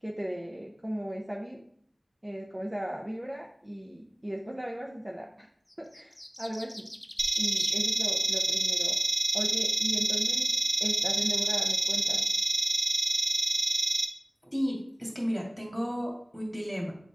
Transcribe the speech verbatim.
que te dé como esa, vi eh, como esa vibra y, y después la vuelvas a instalar. Algo así. Y eso es lo, lo primero. Oye, y entonces estás endeudada, ¿me cuentas? Sí, es que mira, tengo un dilema.